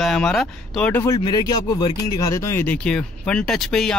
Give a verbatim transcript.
है हमारा। तो ऑटो फोल्ड मिरर की आपको वर्किंग दिखा देता हूँ। ये देखिए वन टच पे ही